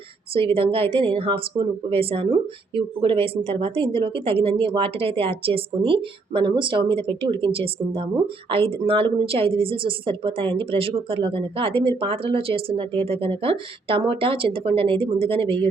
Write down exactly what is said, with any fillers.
So ఈ విధంగా అయితే నేను హాఫ్ స్పూన్ ఉప్పు వేసాను. ఈ ఉప్పు కూడా వేసిన తర్వాత ఇందులోకి తగినన్ని వాటర్ అయితే యాడ్ చేసుకొని మనము స్టవ్ మీద పెట్టి ఉడికించేసుకుందాము. ఐదు నాలుగు నుంచి ఐదు విజిల్స్ వస్తే సరిపోతాయండి ప్రెషర్ కుక్కర్లో కనుక. అదే మీరు పాత్రలో చేస్తున్నట్టయితే కనుక టమోటా చింతపండు అనేది ముందుగానే వేయొచ్చు.